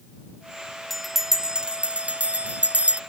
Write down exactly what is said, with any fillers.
(no speech)